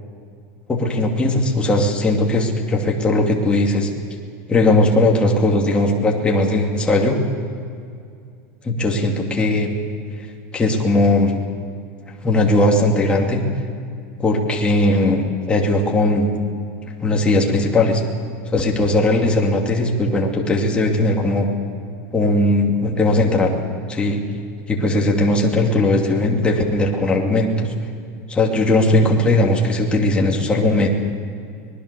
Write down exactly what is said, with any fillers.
¿O por qué no piensas? O sea, siento que es perfecto lo que tú dices, pero digamos para otras cosas, digamos para temas de ensayo, yo siento que, que es como una ayuda bastante grande porque te ayuda con, con las ideas principales. O sea, si tú vas a realizar una tesis, pues bueno, tu tesis debe tener como un, un tema central, ¿sí? Y pues ese tema central tú lo debes de- defender con argumentos. O sea, yo, yo no estoy en contra, digamos, que se utilicen esos argumentos